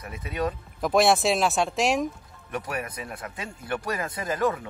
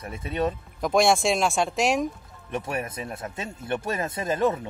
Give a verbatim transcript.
al exterior. ¿Lo pueden hacer en la sartén? Lo pueden hacer en la sartén y lo pueden hacer al horno.